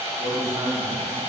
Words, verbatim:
what is happening.